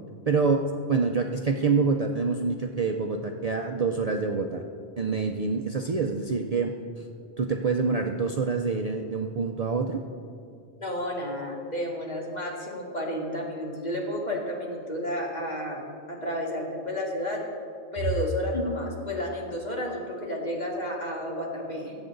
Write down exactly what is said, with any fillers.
Pero bueno, yo es que aquí en Bogotá tenemos un dicho que Bogotá queda a dos horas de Bogotá. En Medellín es así, es decir, que tú te puedes demorar dos horas de ir de un punto a otro. No, nada, te demoras máximo cuarenta minutos. Yo le pongo cuarenta minutos a, a, a atravesarte pues la ciudad, pero dos horas no más. Pues a- en dos horas yo creo que ya llegas a, a Guatapé.